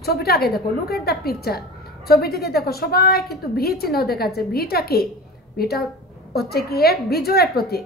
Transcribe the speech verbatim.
ছবিটা আগে দেখো, লুক এট দ্য পিকচার। ছবি থেকে দেখো সবাই কিন্তু ভি চিহ্ন দেখাচ্ছে। ভিটা কি? ভিটা হচ্ছে কি বিজয়ের প্রতীক।